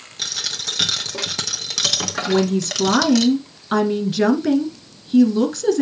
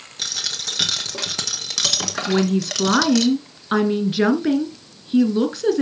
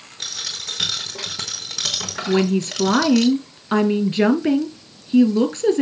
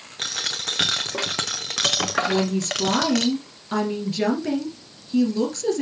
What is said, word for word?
When he's flying, I mean jumping, he looks as